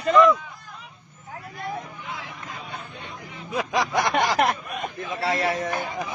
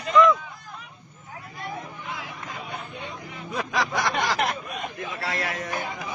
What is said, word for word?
Hindi makaya yun.